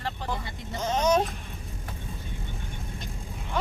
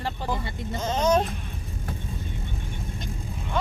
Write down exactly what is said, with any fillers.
Napahatid na po.